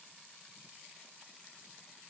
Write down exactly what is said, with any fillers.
(no speech)